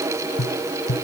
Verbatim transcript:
(no speech)